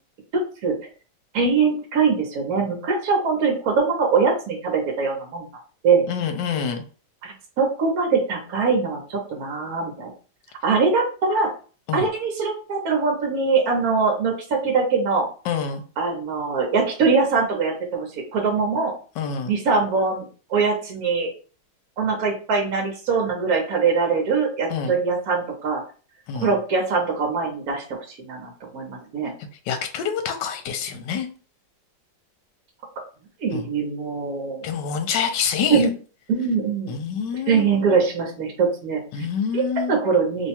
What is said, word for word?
一つ永遠深いんですよね。昔はほんとに子供がおやつに食べてたようなもんなのでうんうん。あ、そこまで高いのはちょっとなみたいな。あれだったらあれうん。にするんだったらほんとにあの、軒先だけの、うん。あの、焼き鳥屋さんとかやってて欲しい。子供もうん。にさんぼんおやつにお腹いっぱいになりそうなぐらい食べられる焼きうん。鳥屋さんとか、うん。コロッケ屋さんとか前に出して欲しいなと思いますね。焼き鳥も高いですよね。高うん。い、もでも、もんじゃ焼きせんう。えん。うんううーん。せんえんぐらいしますね、ひとつね。うー小さなん頃に